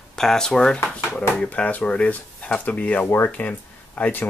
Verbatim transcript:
password, whatever your password is, have to be a working iTunes